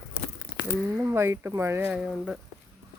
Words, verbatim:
എന്നും വൈകിട്ട് മഴയായതുകൊണ്ട്